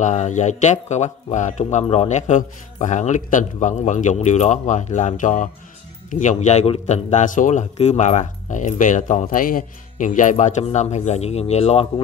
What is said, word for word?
là dạy trap các bác, và trung âm rõ nét hơn, và hãng Lipton vẫn vận dụng điều đó và làm cho những dòng dây của Lipton đa số là cứ mà bạc. Em về là toàn thấy dòng dây ba trăm năm hay là những dòng dây loa cũng